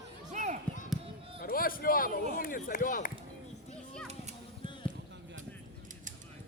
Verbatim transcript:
Хорош, Лёва, умница, Лёва.